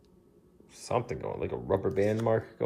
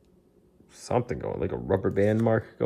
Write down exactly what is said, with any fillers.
something going, like a rubber band mark going.